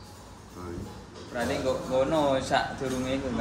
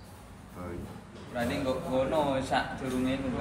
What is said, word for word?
Berarti ngono sak durunge